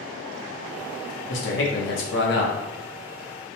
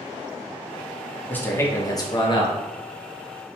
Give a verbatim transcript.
Mister Hickman has brought up